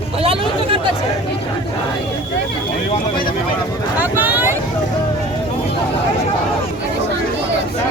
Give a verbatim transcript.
বাবা